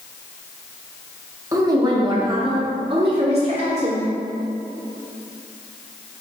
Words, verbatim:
Only one more, Papa. Only for Mister Elton.